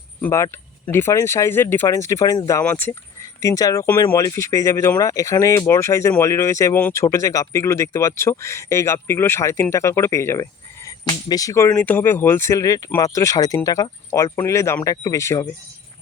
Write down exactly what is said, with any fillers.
But difference সাইজের difference difference দাম আছে। তিন চার রকমের মলি ফিশ পেয়ে যাবে তোমরা। এখানে বড় সাইজের মলি রয়েছে এবং ছোটো যে গাপ্পিগুলো দেখতে পাচ্ছ এই গাপ্পিগুলো সাড়ে তিন টাকা করে পেয়ে যাবে। বেশি করে নিতে হবে, হোলসেল রেট মাত্র সাড়ে তিন টাকা, অল্প নিলে দামটা একটু বেশি হবে।